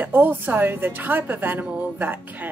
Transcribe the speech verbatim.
Also the type of animal that can